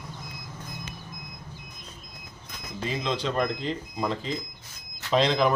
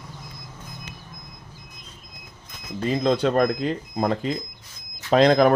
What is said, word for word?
దీంట్లో వచ్చేపాటికి మనకి పైన కనబడే